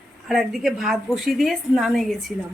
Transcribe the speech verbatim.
আর একদিকে ভাত বসিয়ে দিয়ে স্নানে গেছিলাম।